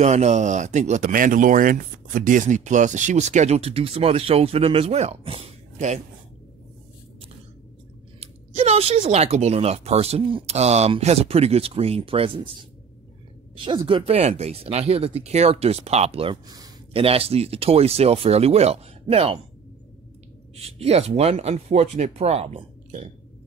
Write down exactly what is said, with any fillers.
done, uh, I think, what, The Mandalorian for Disney Plus, and she was scheduled to do some other shows for them as well. Okay. You know, she's a likable enough person, um, has a pretty good screen presence. She has a good fan base, and I hear that the character is popular, and actually the toys sell fairly well. Now, she has one unfortunate problem, okay?